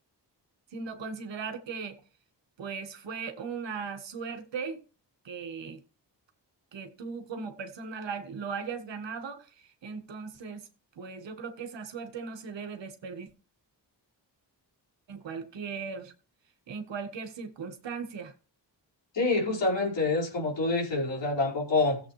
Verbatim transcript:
sino considerar que pues fue una suerte que, que tú como persona la- lo hayas ganado. Entonces, pues yo creo que esa suerte no se debe desperdiciar en cualquier, en cualquier circunstancia. Sí, justamente es como tú dices, o sea, tampoco